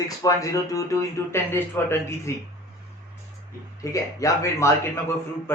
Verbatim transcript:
Six point zero to two into ten raised to power twenty three, ठीक है। या फिर मार्केट में कोई फ्रूट